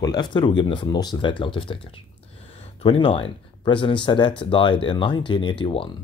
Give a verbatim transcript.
والافتر وجبنا في النص ذات لو تفتكر. twenty-nine President Sadat died in nineteen eighty-one.